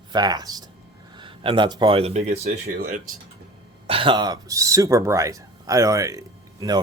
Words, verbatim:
fast. And that's probably the biggest issue. It's uh, super bright. I don't know